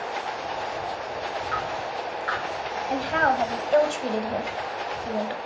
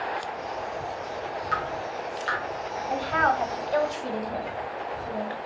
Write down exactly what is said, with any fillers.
And how have an ill-treated him, he went on.